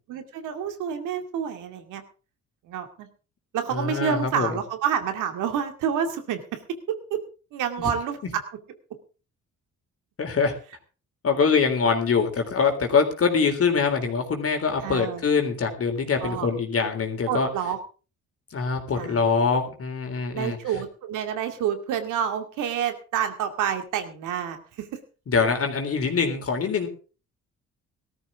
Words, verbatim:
มันก็ช่วยกัน "โอ้ สวย แม่สวย" อะไรอย่างเงี้ย ก็ ฮ แล้วเขอาา ก็ไม่เชื่อลคูรับกสาว แล้วเขผม าก็หันมาถามเราว่า "เธอว่าสวยไหม?" ยังงอนลูกสาวอยู่ อ้าว ก็คือยังงอนอยู่ แต่ก็ แต่ก็ ก็ดีขึ้นไหมครับ? หมายถึงว่าคุณแม่ก็ อา ใชเปิดข่ ึ้น จากเดิมที่แกกเป็็นคนอีกอย่างหนึ่ง แกก็ ปลดล็อก อา ปใลชดล็อ่ ก อืม ๆ ๆ ได้ชุด คุณแม่ก็ได้ชุด เพื่อนก็ โอเค ด่านต่อไปแต่งหน้า เดี๋ยวนะ อัน อันนี้อีกนิดหนึ่ง ขอนิดหนึ่ง